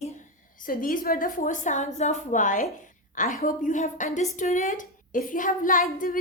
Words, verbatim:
So these were the four sounds of Y. I hope you have understood it. If you have liked the video,